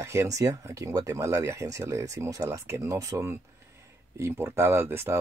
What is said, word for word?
agencia. Aquí en Guatemala de agencia le decimos a las que no son importadas de Estados